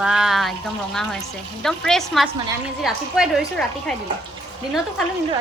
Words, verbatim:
বাহ একদম ৰঙা হৈছে একদম ফ্ৰেছ মাছ মানে আমি আজি ৰাতিপুৱাই ধৰিছোঁ ৰাতি খাই দিলোঁ দিনতো খালোঁ কিন্তু